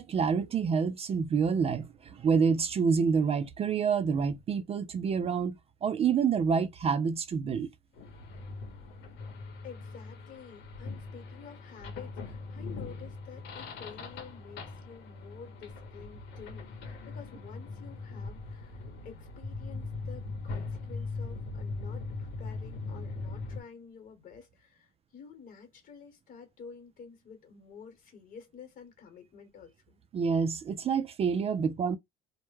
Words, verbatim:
Clarity helps in real life, whether it's choosing the right career, the right people to be around, or even the right habits to build. Exactly. And speaking of habits, I noticed that a failure makes you more disciplined too. Because once you have experienced the consequence of uh, not preparing or not trying your best, you naturally start doing things with more seriousness and commitment also. Yes, it's like failure becomes